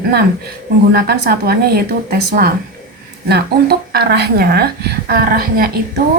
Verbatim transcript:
enam menggunakan satuannya yaitu Tesla. Nah, untuk arahnya, arahnya itu